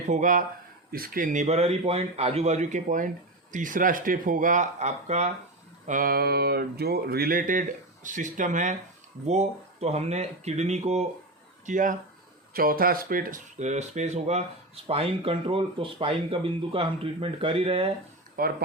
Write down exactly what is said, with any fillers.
होगा इसके नेबररी पॉइंट, आजू बाजू के पॉइंट। तीसरा स्टेप होगा आपका जो रिलेटेड सिस्टम है वो, तो हमने किडनी को किया। चौथा स्पेट स्पेस होगा स्पाइन कंट्रोल, तो स्पाइन का बिंदु का हम ट्रीटमेंट कर ही रहे हैं। और